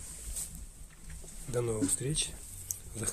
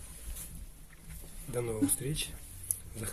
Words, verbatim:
До новых встреч.